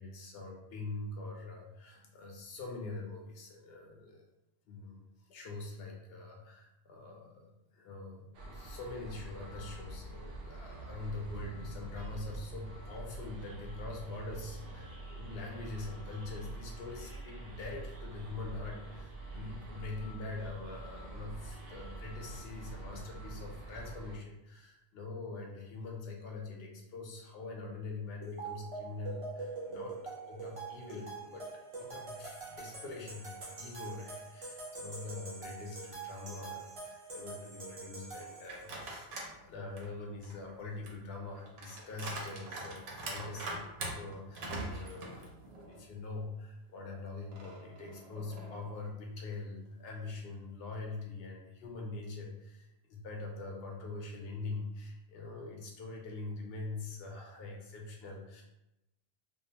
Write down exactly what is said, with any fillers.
It's or Pink or uh, uh, so many other movies. Uh, mm, shows like uh, uh, uh, so many show, other shows uh, around the world. Some dramas are so powerful that they cross borders, languages, and cultures. These stories speak directly to the human heart. Mm, Breaking Bad, uh, one of the greatest series, a masterpiece of transformation. No, and human psychology. It explores how an ordinary man becomes criminal, not out of evil, but out of desperation and ego. Right? It's one of the greatest drama ever to be produced, and uh, the another one is uh, political drama. Discussed uh, so, so, if you know what I'm talking about, it explores power, betrayal, ambition, loyalty, and human nature. In spite of the controversial ending, you know, its storytelling remains uh, exceptional.